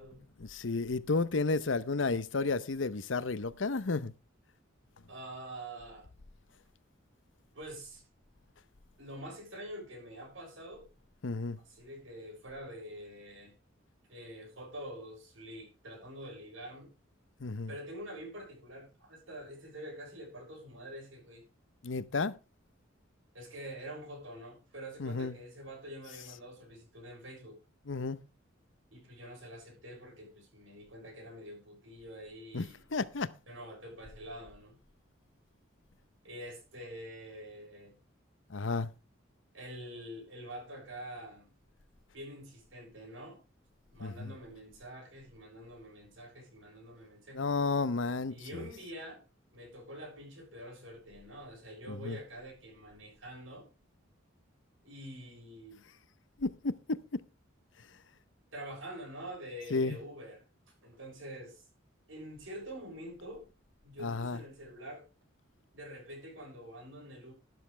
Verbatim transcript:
Sí, ¿y tú tienes alguna historia así de bizarra y loca? Ah, pues lo más extraño que me ha pasado, Ujú. así de que fuera de eh, Jotos li- tratando de ligar, Ujú. pero tengo una bien particular. Esta, esta historia casi le parto a su madre a ese güey. ¿Nita? Es que era un joto, ¿no? Pero hace cuenta Ujú. que ese vato ya me había mandado solicitud en Facebook. Ujú. Y pues yo no se la acepté porque pues me di cuenta que era medio putillo ahí. Y yo no bateo para ese lado, ¿no? Y este. Ajá. El, el vato acá, bien insistente, ¿no? Ujú. Mandándome mensajes y mandándome mensajes y mandándome mensajes. No Y un manches. día me tocó la pinche peor suerte, ¿no? O sea, yo voy Ujú. acá de que manejando y trabajando, ¿no? De, de Sí. Uber. Entonces, en cierto momento, yo puse en Ajá. el celular, de repente cuando ando en el Uber.